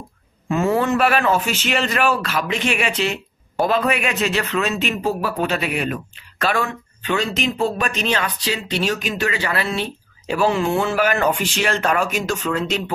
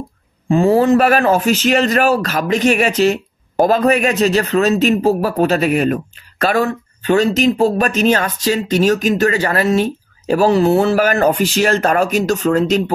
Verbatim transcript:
মোহনবাগান অফিসিয়ালসরাও ঘাবড়ে খেয়ে গেছে, অবাক হয়ে গেছে যে ফ্লোরেন্তিন পোগবা কোথা থেকে এলো। কারণ ফ্লোরেন্তিন পোগবা তিনি আসছেন, তিনিও কিন্তু এটা জানাননি, এবং মোহনবাগান অফিসিয়াল তারাও কিন্তু ফ্লোরেন্তিন